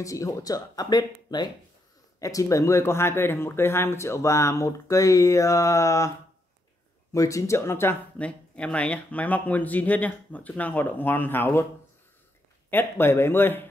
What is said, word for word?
chị hỗ trợ update đấy. S chín bảy mươi có hai cây này, một cây hai mươi triệu và một cây uh, mười chín triệu năm trăm đấy em này nhá, máy móc nguyên zin hết nhá, mọi chức năng hoạt động hoàn hảo luôn. S bảy bảy mươi